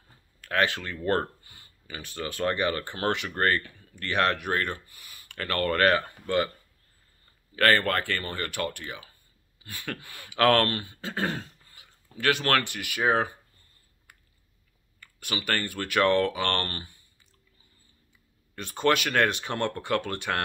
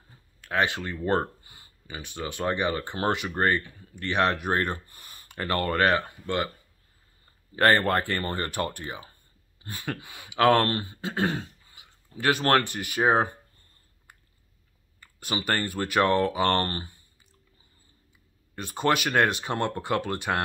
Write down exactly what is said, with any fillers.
actually work and stuff. So I got a commercial grade dehydrator and all of that, but that ain't why I came on here to talk to y'all. um, just wanted to share some things with y'all. Um, there's a question that has come up a couple of times.